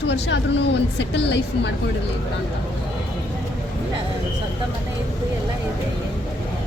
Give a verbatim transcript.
ವರ್ಷ ಆದ್ರೂ ಒಂದು ಸೆಟಲ್ ಲೈಫ್ ಮಾಡ್ಕೊಂಡಿರಲಿಲ್ಲ ಅಂತ. ಇಲ್ಲ, ಸ್ವಂತ ಮನೆ ಇತ್ತು, ಎಲ್ಲ ಇದೆ.